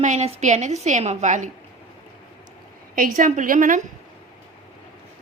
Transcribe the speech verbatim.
Minus P అనేది same అవ్వాలి. ఎగ్జాంపుల్గా మనం